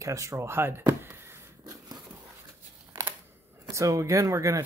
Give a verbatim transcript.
Kestrel H U D. So again, we're going to